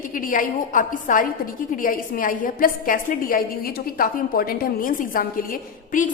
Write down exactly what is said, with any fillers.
की डीआई हो, आपकी सारी तरीके की डीआई इसमें आई है, प्लस कैसलेट डीआई दी हुई है जो कि काफी इंपॉर्टेंट है मेंस एग्जाम के लिए। प्री